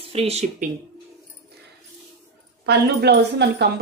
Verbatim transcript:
Free shipping. పళ్ళు blouse మనకి